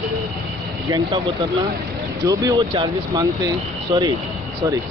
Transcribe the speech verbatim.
गैंगटॉक उतरना, जो भी वो चार्जेस मांगते हैं, सॉरी सॉरी